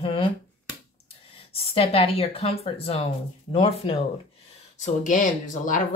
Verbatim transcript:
Hmm? Step out of your comfort zone. North Node. So again, there's a lot of